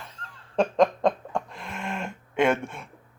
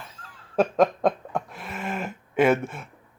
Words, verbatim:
And